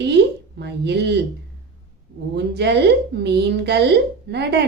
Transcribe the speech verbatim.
குட்டி மயில் ஊஞ்சல் மீன்கள் நடனம்